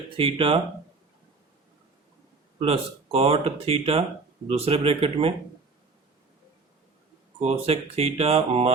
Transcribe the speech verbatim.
theta plus cot theta दूसरे bracket में cosec theta